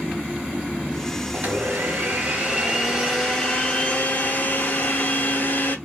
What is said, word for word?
(no speech)